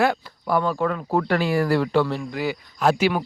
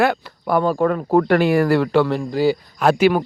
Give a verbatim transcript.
பாமகவுடன் கூட்டணி இருந்து விட்டோம் என்று அதிமுக